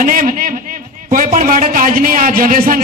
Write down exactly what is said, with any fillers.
અને કોઈ પણ બાળક આજની આ જનરેશન